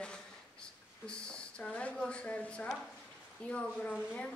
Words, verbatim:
z całego serca i ogromnie